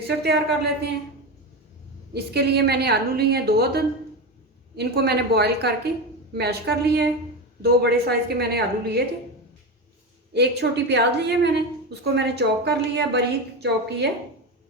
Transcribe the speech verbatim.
Mixer तैयार कर लेते हैं। इसके लिए मैंने आलू लिए हैं दो अदद, इनको मैंने बॉईल करके मैश कर लिया है। दो बड़े साइज़ के मैंने आलू लिए थे। एक छोटी प्याज ली है मैंने, उसको मैंने चॉप कर लिया, बारीक चॉप की है।